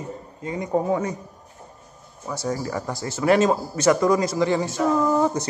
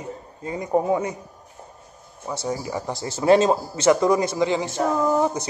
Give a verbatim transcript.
Ya ini kongok nih. Wah, saya yang di atas. Eh, sebenarnya ini bisa turun nih sebenarnya nih. Shot,